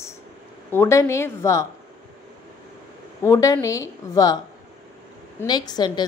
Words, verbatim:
உடனே வா, உடனே வா. Next sentence